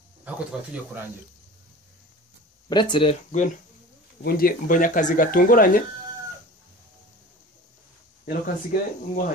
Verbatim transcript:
Ako tukaba tugiye kurangira. Buretse rero gwino. Ubungiye mbonye akazi gatunguranye. Yero kansigaye ngo